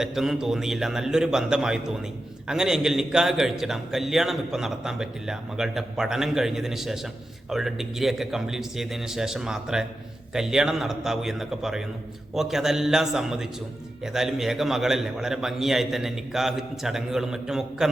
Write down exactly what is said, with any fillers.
തെറ്റൊന്നും തോന്നിയില്ല, നല്ലൊരു ബന്ധമായി തോന്നി. അങ്ങനെയെങ്കിൽ നിക്കാഹ് കഴിച്ചിടാം, കല്യാണം ഇപ്പോൾ നടത്താൻ പറ്റില്ല. മകളുടെ പഠനം കഴിഞ്ഞതിന് ശേഷം, അവളുടെ ഡിഗ്രിയൊക്കെ കംപ്ലീറ്റ് ചെയ്തതിന് ശേഷം മാത്രമേ കല്യാണം നടത്താവൂ എന്നൊക്കെ പറയുന്നു. ഓക്കെ, അതെല്ലാം സമ്മതിച്ചു. ഏതായാലും ഏക മകളല്ലേ, വളരെ ഭംഗിയായി തന്നെ നിക്കാഹ് ചടങ്ങുകളും മറ്റുമൊക്കെ